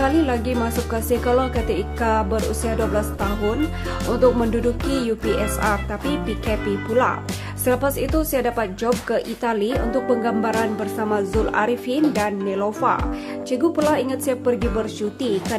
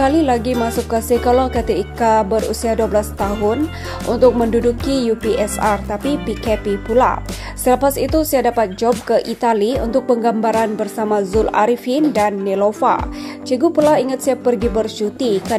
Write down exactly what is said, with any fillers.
Sekali lagi masuk ke psikolog ketika berusia dua belas tahun untuk menduduki U P S R tapi P K P pula. Selepas itu saya dapat job ke Itali untuk penggambaran bersama Zul Arifin dan Nilofa. Cikgu pula ingat saya pergi bersyuting